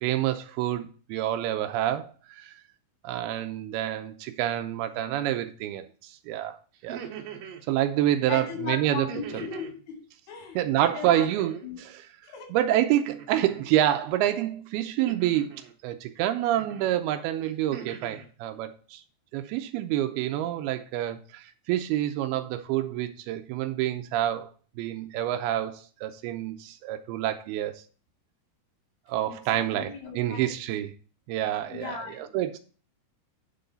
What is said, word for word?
famous food we all ever have, and then chicken, mutton, and everything else. Yeah, yeah. So like the way there That are is not many other foods also. for Yeah, not that is for not you, but I think yeah, but I think fish will be uh, chicken and uh, mutton will be okay, fine. Uh, but the fish will be okay. You know, like uh, fish is one of the food which uh, human beings have been ever have s- uh, since uh, two lakh years of timeline Absolutely, no. in And history. Yeah, yeah, yeah, yeah. So it's